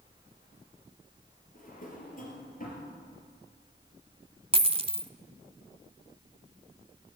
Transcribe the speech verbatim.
(no speech)